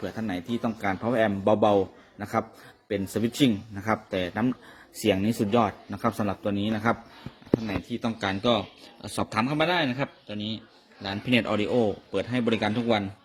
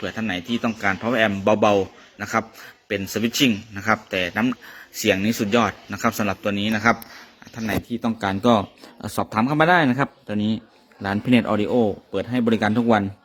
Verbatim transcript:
ผื่อท่านไหนที่ต้องการ power amp เบาๆนะครับเป็นสวิตชิ่งนะครับแต่น้ำเสียงนี้สุดยอดนะครับสำหรับตัวนี้นะครับท่านไหนที่ต้องการก็สอบถามเข้ามาได้นะครับตัวนี้ร้านพิเนตออดิโอเปิดให้บริการทุกวัน